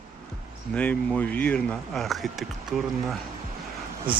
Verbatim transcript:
Неймовірна архітектурна